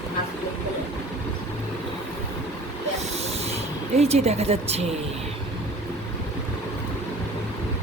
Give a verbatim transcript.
এই যে দেখা যাচ্ছে